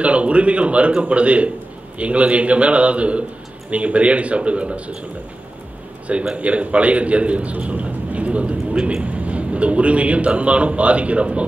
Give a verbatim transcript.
உரிமைகள் மறுக்கப்படுது. எங்களுக்கு எங்க மேல அதாவது நீங்க பிரியாணி சாப்பிட வேண்டாம் சொல்றேன், சரிங்களா? எனக்கு பழைய ஜாதி சொல்றேன். இது வந்து உரிமை. இந்த உரிமையும் தன்மானம் பாதிக்கிறப்போ